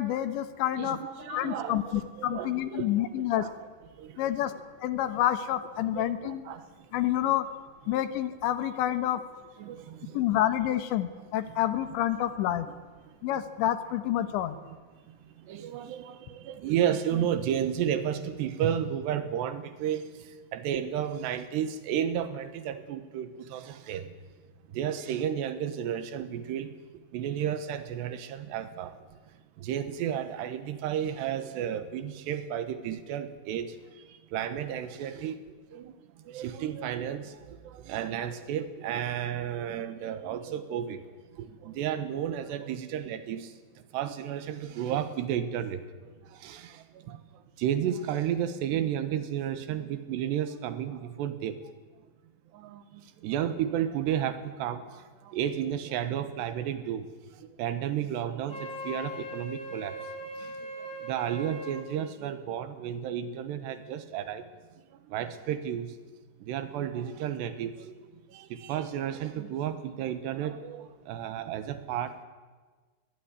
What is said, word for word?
they just kind of invent something, something even meaningless. They just in the rush of inventing and you know making every kind of seeking validation at every front of life. Yes, that's pretty much all. Yes, you know, Gen Z refers to people who were born between at the end of nineties, end of nineties and to, to twenty ten. They are second youngest generation between millennials and generation alpha. Gen Z ad- identify has uh, been shaped by the digital age, climate anxiety, shifting finance and landscape, and uh, also COVID. They are known as a digital natives, the first generation to grow up with the internet. Gen Z is currently the second youngest generation with millennials coming before them. Young people today have to come age in the shadow of climatic doom, pandemic lockdowns, and fear of economic collapse. The earlier Gen Zers were born when the internet had just arrived, widespread use. They are called digital natives, the first generation to grow up with the internet uh, as a part